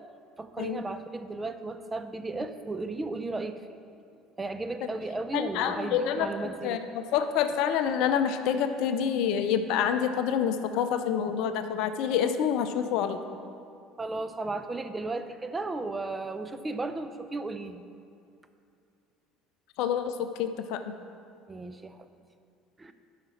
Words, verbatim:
فكريني ابعته لك دلوقتي واتساب بي دي اف واقريه وقولي رايك فيه، هيعجبك قوي قوي حلو أوي، لأن وهيديك أنا معلومات كنت زياده. بفكر فعلا إن أنا محتاجة ابتدي يبقى عندي قدر من الثقافة في الموضوع ده، فبعتيلي اسمه وهشوفه على طول. خلاص هبعته لك دلوقتي كده و- وشوفي برضو وشوفي وقولي لي. خلاص أوكي اتفقنا. ماشي يا حبيبتي.